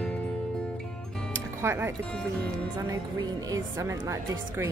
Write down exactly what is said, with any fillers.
I quite like the greens. I know green is, I meant like this green.